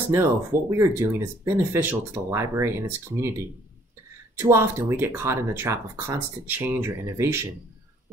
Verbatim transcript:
know if what we are doing is beneficial to the library and its community. Too often we get caught in the trap of constant change or innovation,